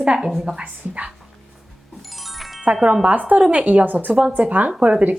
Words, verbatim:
수가 있는 것 같습니다. 자, 그럼 마스터룸에 이어서 두 번째 방 보여드릴게요.